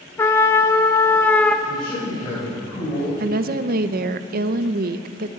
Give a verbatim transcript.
And as I lay there, ill and weak, the